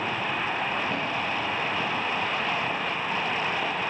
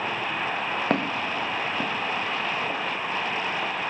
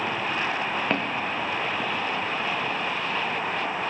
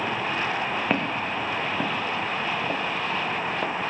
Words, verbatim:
(no speech)